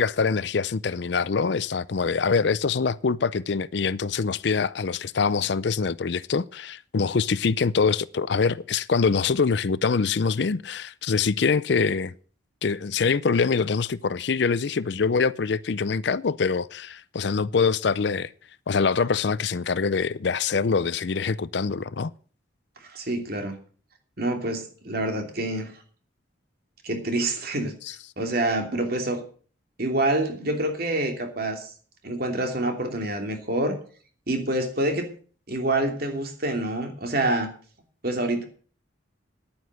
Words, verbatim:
gastar energías en terminarlo. Estaba como de, a ver, estas son la culpa que tiene. Y entonces nos pide a los que estábamos antes en el proyecto, como justifiquen todo esto. Pero, a ver, es que cuando nosotros lo ejecutamos lo hicimos bien. Entonces, si quieren que, que si hay un problema y lo tenemos que corregir, yo les dije, pues yo voy al proyecto y yo me encargo, pero, o sea, no puedo estarle, o sea, la otra persona que se encargue de, de hacerlo, de seguir ejecutándolo, ¿no? Sí, claro. No, pues la verdad que qué triste. O sea, pero pues o- igual yo creo que capaz encuentras una oportunidad mejor y pues puede que igual te guste, ¿no? O sea, pues ahorita